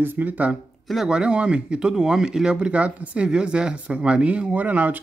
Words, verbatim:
militar. Ele agora é homem, e todo homem ele é obrigado a servir o exército, a marinha ou a aeronáutica.